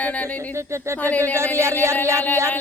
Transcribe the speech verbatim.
Hallelujah.